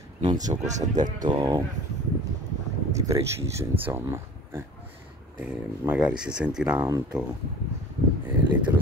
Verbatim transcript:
non so cosa ha detto di preciso, insomma, eh. Eh, magari si sentirà tanto eh, l'eterosessualità